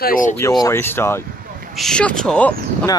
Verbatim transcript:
You're, you're a star. Shut up. No.